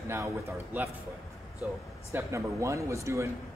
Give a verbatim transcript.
now with our left foot. So step number one was doing